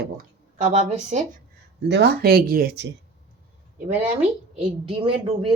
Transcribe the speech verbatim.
কাবাবের শেপ দেওয়া হয়ে গিয়েছে। এবারে আমি এই ডিমে ডুবিয়ে